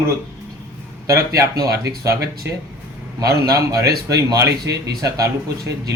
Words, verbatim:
અમૃત તરફથી આપનું હાર્દિક સ્વાગત છે. મારું નામ હરેશભાઈ માળી છે. ડીસા તાલુકો છે.